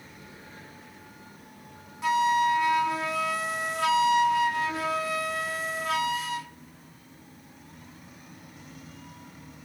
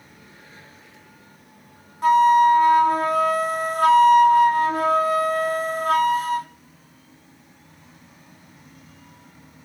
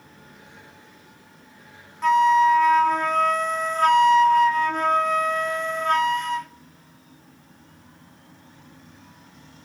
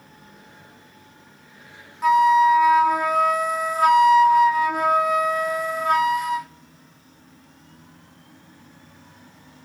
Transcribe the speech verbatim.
(no speech)